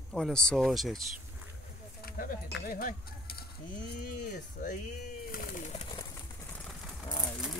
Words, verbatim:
Olha só, gente. Tá, minha filha, também vai. Isso, aí. Aí.